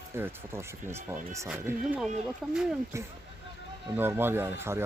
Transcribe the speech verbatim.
Evet, fotoğraf çekmeniz falan vesaire. Yüzüm almıyor, bakamıyorum ki. Normal yani, kar